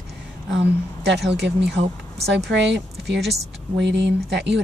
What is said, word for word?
um, that He'll give me hope. So I pray if you're just waiting that you would